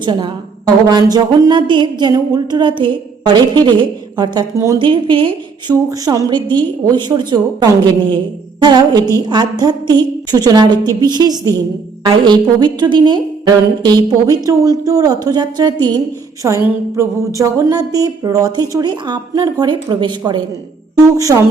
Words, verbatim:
সূচনা। ভগবান জগন্নাথ দেব যেন উল্টো রথে ঘরে ফিরে অর্থাৎ মন্দিরে ফিরে সুখ সমৃদ্ধি ঐশ্বর্য সঙ্গে নিয়ে। এছাড়াও এটি আধ্যাত্মিক সূচনার একটি বিশেষ দিন। আর এই পবিত্র দিনে, কারণ এই পবিত্র উল্টো রথযাত্রার দিন স্বয়ং প্রভু জগন্নাথ দেব রথে চড়ে আপনার ঘরে প্রবেশ করেন। সুখ